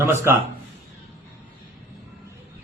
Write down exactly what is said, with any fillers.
नमस्कार।